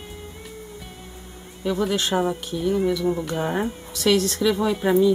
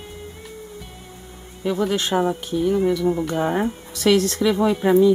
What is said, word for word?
Eu vou deixar ela aqui no mesmo lugar. Vocês escrevam aí pra mim